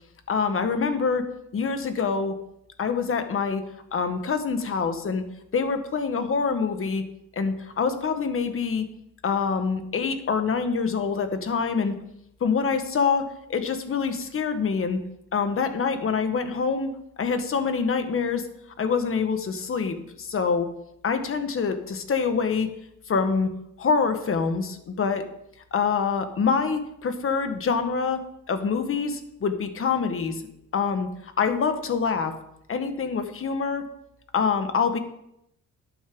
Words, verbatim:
Um, I remember years ago, I was at my um, cousin's house and they were playing a horror movie, and I was probably maybe um, eight or nine years old at the time. And from what I saw, it just really scared me. And um, that night when I went home, I had so many nightmares, I wasn't able to sleep. So I tend to, to stay away from horror films, but uh, my preferred genre of movies would be comedies. Um, I love to laugh. Anything with humor, um, I'll be.